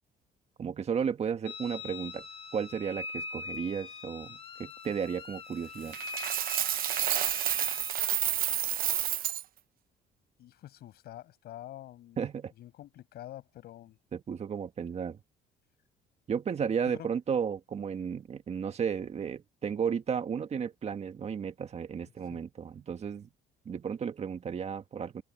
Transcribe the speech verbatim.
Como que solo le puedes hacer una pregunta. ¿Cuál sería la que escogerías o que te daría como curiosidad? Hijo, eso está, está mm, bien complicada, pero Se puso como a pensar. Yo pensaría yo de creo, pronto como en, en, no sé, de- tengo ahorita, uno tiene planes, ¿no? Y metas a- en este momento. Entonces, de pronto le preguntaría por algo